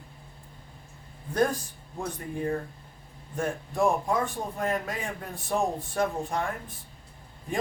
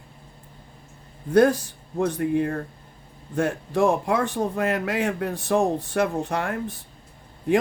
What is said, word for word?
This was the year that, though a parcel of land may have been sold several times,